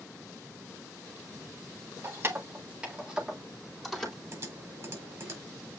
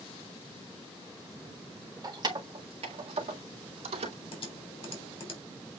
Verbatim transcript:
(no speech)